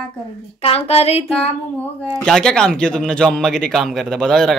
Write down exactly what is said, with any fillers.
क्या कर रही थी? काम कर रही थी। काम हो गया। क्या क्या काम किया तुमने जो अम्मा के लिए काम करता है? बताओ जरा।